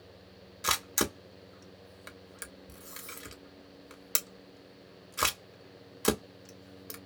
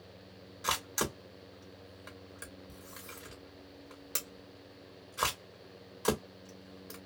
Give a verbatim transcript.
(no speech)